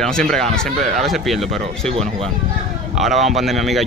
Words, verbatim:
No siempre gano, siempre, a veces pierdo, pero soy bueno jugando. Ahora vamos a poner mi amiga